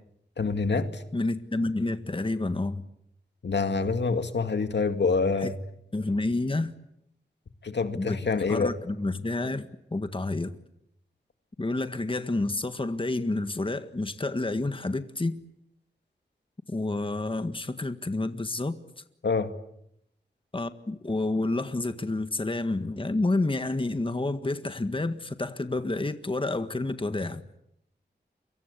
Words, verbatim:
الثمانينات. من الثمانينات تقريبا اه. ده أنا لازم أبقى أسمعها دي. طيب و- أغنية طب بتحكي عن إيه بتحرك بقى؟ المشاعر وبتعيط. بيقول لك رجعت من السفر دايب من الفراق مشتاق لعيون حبيبتي، ومش فاكر الكلمات بالظبط. آه. اه و- ولحظة السلام، يعني المهم يعني ان هو بيفتح الباب، فتحت الباب لقيت ورقة وكلمة وداع.